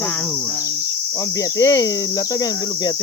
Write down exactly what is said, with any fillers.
ઓમ ભેતે લતા બેન પેલું ભેતે